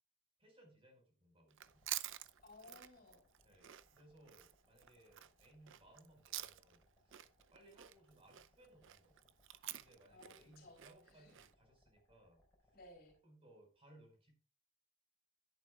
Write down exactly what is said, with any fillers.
패션 디자이너 쪽 공부하고 있어요. 어. 네, 그래서 만약에 A는 마음만 먹어서 빨리 하고 좀 아주 후회는 없는 거. 근데 만약에 어, A 그쵸. 대학까지 가셨으니까 네. 좀 더 발을 너무 깊